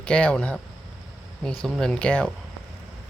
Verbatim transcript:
แก้วนะครับมีซุ้มเนินแก้ว